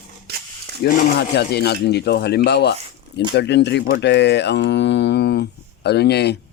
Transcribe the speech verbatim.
yun ang hati-hatiin natin dito. Halimbawa, yung thirteen three fourths eh, ang ano niya eh,